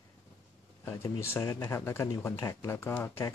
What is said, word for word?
จะมี Search นะครับแล้วก็ New Contact แล้วก็แก้